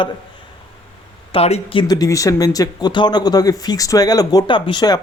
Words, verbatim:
তারিখ কিন্তু ডিভিশন বেঞ্চে কোথাও না কোথাও কি ফিক্সড হয়ে গেল, গোটা বিষয়